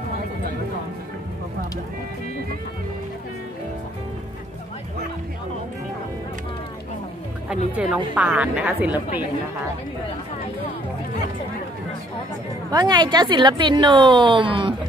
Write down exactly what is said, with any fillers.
อันนี้เจอน้องป่านนะคะศิลปินนะคะว่าไงเจ้าศิลปินหนุ่ม